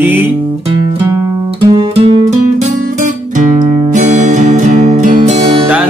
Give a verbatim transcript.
D, dan